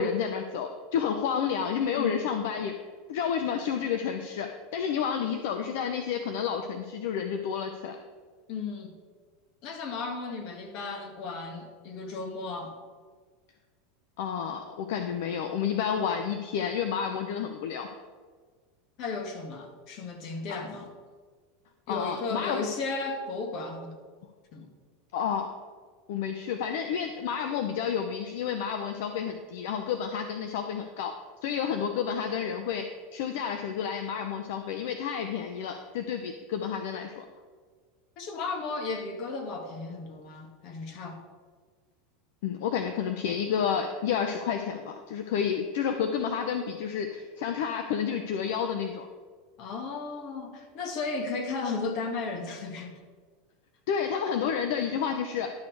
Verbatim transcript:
人在那儿走，就很荒凉，就没有人上班，也不知道为什么要修这个城市。但是你往里走，就是在那些可能老城区，就人就多了起来。嗯，那像马尔默，你们一般玩一个周末？啊，我感觉没有，我们一般玩一天，因为马尔默真的很无聊。它有什么什么景点吗？有一个、啊、有一些博物馆是吗？哦。我没去，反正因为马尔默比较有名，是因为马尔默的消费很低，然后哥本哈根的消费很高，所以有很多哥本哈根人会休假的时候就来马尔默消费，因为太便宜了，就对比哥本哈根来说。但是马尔默也比哥德堡便宜很多吗？还是差？嗯，我感觉可能便宜个一二十块钱吧，就是可以，就是和哥本哈根比，就是相差可能就是折腰的那种。哦，那所以可以看到很多丹麦人在那边。对，他们很多人的一句话就是。